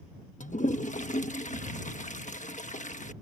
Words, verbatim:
(no speech)